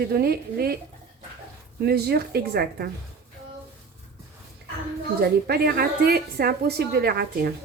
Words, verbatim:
J'ai donné les mesures exactes. Vous n'allez pas les rater, c'est impossible de les rater.